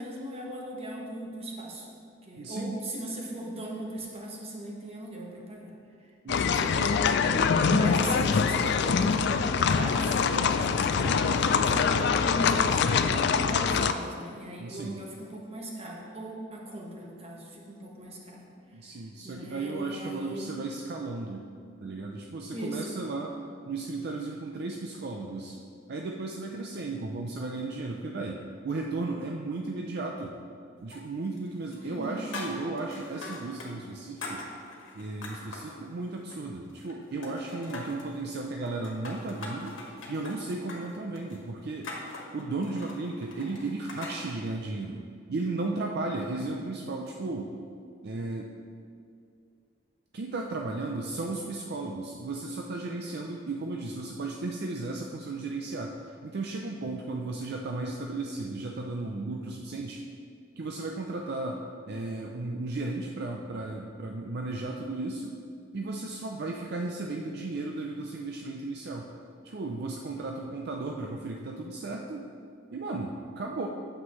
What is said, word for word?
mesmo é o aluguel do, do espaço. Que, ou se você for dono do espaço, você nem tem aluguel para pagar. E aí Sim. o aluguel fica um pouco mais caro. Ou a compra, no caso, fica um pouco mais caro. Sim, só que aí eu acho que agora você vai escalando, tá ligado? Tipo, você Isso. começa lá no escritóriozinho com três psicólogos. Aí depois você vai crescendo, conforme você vai ganhando dinheiro. Porque, velho, o retorno é muito imediato. Muito, muito mesmo. Eu acho, eu acho essa música em específico, em específico muito absurda. Tipo, eu acho que tem um potencial que a galera não tá vendo e eu não sei como não tá vendo. Porque o dono de uma clínica, ele, ele racha de ganhar dinheiro. E ele não trabalha. Exemplo principal. Tipo, é... quem está trabalhando são os psicólogos. Você só está gerenciando e, como eu disse, você pode terceirizar essa função de gerenciar. Então chega um ponto quando você já está mais estabelecido, já está dando um lucro suficiente, que você vai contratar é, um, um gerente para manejar tudo isso e você só vai ficar recebendo dinheiro devido ao seu investimento inicial. Tipo, você contrata um contador para conferir que está tudo certo e, mano, acabou.